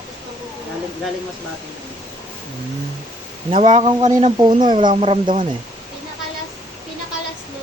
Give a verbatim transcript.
Galing, galing mas bati. Hmm. Hinawakan ko kaninang puno eh, wala akong maramdaman eh.